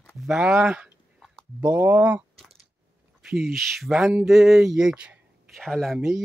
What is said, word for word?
و با پیشوند یک کلمه